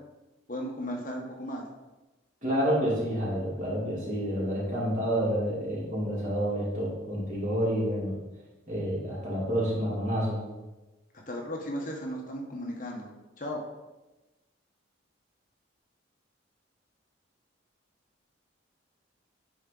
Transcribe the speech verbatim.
podemos conversar un poco más. Claro que sí, Jairo, claro que sí. De verdad encantado de haber eh, conversado esto contigo hoy y bueno, eh, hasta la próxima, hermanazo. Hasta la próxima, César, nos estamos comunicando. Chao.